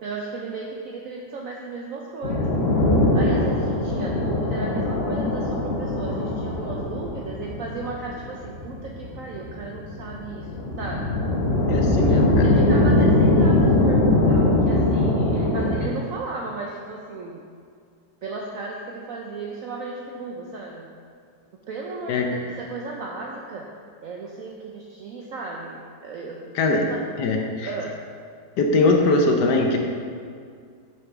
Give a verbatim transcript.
Então eu acho que ele meio que queria que a gente soubesse as mesmas coisas. Aí às vezes a gente tinha dúvida, era a mesma coisa da sua professora, a gente tinha algumas dúvidas, ele fazia uma cara tipo assim, puta que pariu, o cara não sabe isso, sabe? É assim mesmo, cara. Você ficava até sem graça de perguntar, porque assim, ele, fazia, ele não falava, mas tipo assim, pelas caras que ele fazia, ele chamava a gente de burro, sabe? Pelo amor de Deus, É, isso é coisa básica, é não sei o que vestir, sabe? Eu, eu, cara, é, ah, eu tenho outro professor também que